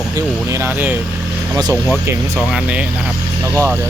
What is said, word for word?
ที่อู่นี้นะที่เอามาส่งหัวเก๋งสองอันนี้นะครับแล้วก็เดี๋ยว